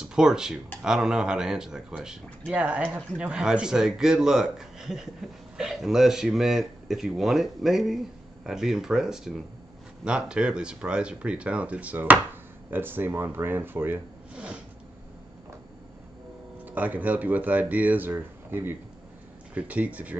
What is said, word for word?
support you? I don't know how to answer that question. Yeah, I have no idea. I'd say good luck. Unless you meant if you want it, maybe. I'd be impressed and not terribly surprised. You're pretty talented, so that seems on brand for you. I can help you with ideas or give you critiques if you're